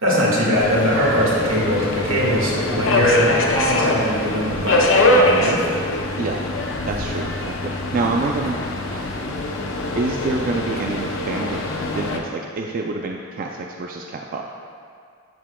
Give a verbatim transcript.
That's not too bad. The hard part's the cable. The cable's yeah, that's true. Now I'm wondering, is there going to be any family difference? Like if it would have been Cat six versus Cat five?